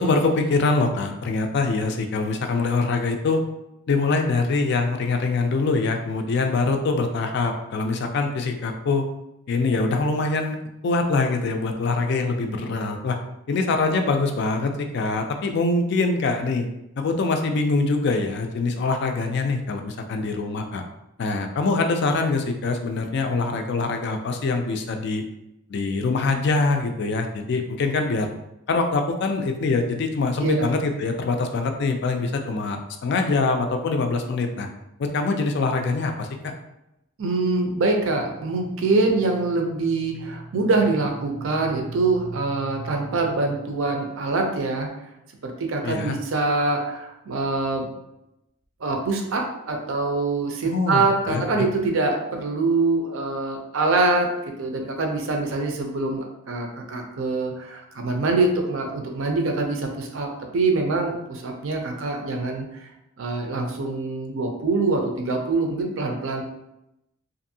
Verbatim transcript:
Aku baru kepikiran loh Kak, ternyata iya sih kalau misalkan mulai olahraga itu, dimulai dari yang ringan-ringan dulu ya, kemudian baru tuh bertahap. Kalau misalkan fisik aku ini ya udah lumayan kuat lah gitu ya buat olahraga yang lebih berat. Wah, ini sarannya bagus banget sih Kak, tapi mungkin Kak nih, aku tuh masih bingung juga ya jenis olahraganya nih kalau misalkan di rumah Kak. Nah, kamu ada saran nggak sih Kak sebenarnya olahraga-olahraga apa sih yang bisa di di rumah aja gitu ya? Jadi mungkin kan biar kan waktu aku kan ini ya, jadi cuma sempit Iya. banget gitu ya, terbatas banget nih, paling bisa cuma setengah jam ataupun lima belas menit. Nah, menurut kamu jenis olahraganya apa sih, Kak? Mmm, baik, Kak. Mungkin yang lebih mudah dilakukan itu, eee, tanpa bantuan alat ya, seperti Kakak Iya. bisa, eee eee, push up atau sit Oh, up, oke karena kan oke. itu tidak perlu, eee, alat gitu dan Kakak bisa misalnya sebelum, eee, Kakak ke kamar mandi untuk mela untuk mandi Kakak bisa push up, tapi memang push up-nya Kakak jangan, eee, langsung dua puluh atau tiga puluh, mungkin pelan-pelan